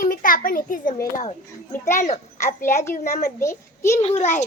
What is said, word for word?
निमित्त आपण इथे जमलेलो आहोत. मित्रांनो, आपल्या जीवनामध्ये तीन गुरु आहेत.